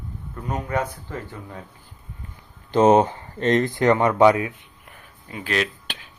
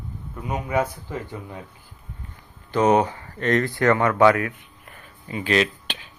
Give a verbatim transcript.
একটু নোংরা আছে তো এই জন্য আর কি। তো এই হচ্ছে আমার বাড়ির গেট।